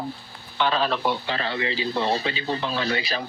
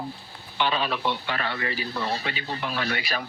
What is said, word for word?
para ano po, para aware din po ako. Pwede po bang ano, example